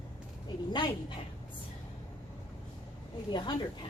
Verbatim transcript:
maybe ninety pounds, maybe one hundred pounds.